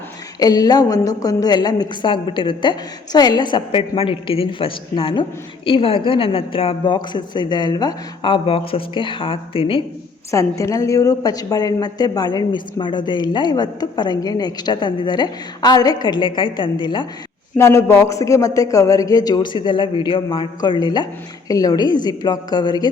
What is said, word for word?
ಎಲ್ಲ ಒಂದಕ್ಕೊಂದು ಎಲ್ಲ ಮಿಕ್ಸ್ ಆಗಿಬಿಟ್ಟಿರುತ್ತೆ. ಸೊ ಎಲ್ಲ ಸಪ್ರೇಟ್ ಮಾಡಿ ಇಟ್ಟಿದ್ದೀನಿ ಫಸ್ಟ್ ನಾನು. ಇವಾಗ ನನ್ನ ಹತ್ರ ಬಾಕ್ಸಸ್ ಇದೆ ಅಲ್ವಾ, ಆ ಬಾಕ್ಸಸ್ಗೆ ಹಾಕ್ತೀನಿ. ಸಂತೆನಲ್ಲಿ ಇವರು ಪಚ್ಚ ಬಾಳೆಹಣ್ಣು ಮತ್ತು ಬಾಳೆಹಣ್ಣು ಮಿಕ್ಸ್ ಮಾಡೋದೇ ಇಲ್ಲ. ಇವತ್ತು ಪರಂಗಿ ಹಣ್ಣು ಎಕ್ಸ್ಟ್ರಾ ತಂದಿದ್ದಾರೆ, ಆದರೆ ಕಡಲೆಕಾಯಿ ತಂದಿಲ್ಲ. ನಾನು ಬಾಕ್ಸ್ಗೆ ಮತ್ತು ಕವರ್ಗೆ ಜೋಡಿಸಿದೆಲ್ಲ ವಿಡಿಯೋ ಮಾಡ್ಕೊಳ್ಳಿಲ್ಲ. ಇಲ್ಲಿ ನೋಡಿ, ಜಿಪ್ ಲಾಕ್ ಕವರ್ಗೆ